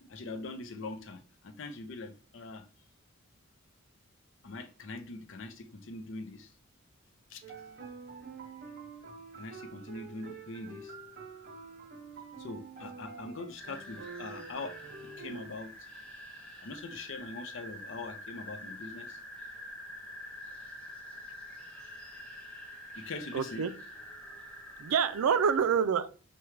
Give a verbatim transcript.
I should have done this a long time. At times you'll be like, ah, am I can I do can I still continue doing this? Can I still continue doing doing this? So I, I, I'm going to start with uh, how it came about. I'm just going to share my own side of how I came about my business. You care to listen? Okay. Yeah, no, no, no, no, no.